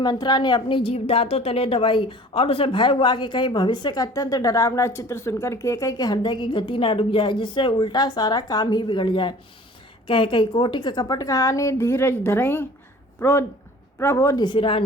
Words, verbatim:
मंत्रा ने अपनी जीभ दांतों तले दबाई और उसे भय हुआ कि कहीं भविष्य का अत्यंत डरावना चित्र सुनकर कैकेयी के हृदय की गति न रुक जाए, जिससे उल्टा सारा काम ही बिगड़ जाए। कैकेयी कोटिक कपट कहानी धीरज धरई प्रो प्रबोधिसी रानी।